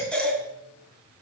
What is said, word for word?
(no speech)